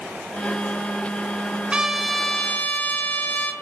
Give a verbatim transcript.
(no speech)